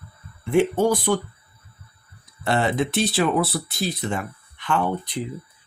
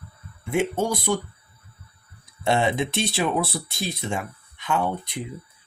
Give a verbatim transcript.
they also uh, the teacher also teach them how to